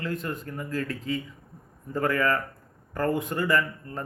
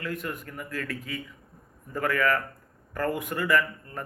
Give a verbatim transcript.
വിശ്വസിക്കുന്ന ഗഡിക്ക് എന്താ പറയുക, ട്രൗസർ ഇടാൻ ഉള്ള